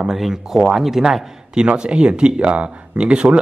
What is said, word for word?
màn hình khóa như thế này thì nó sẽ hiển thị uh, những cái số lượng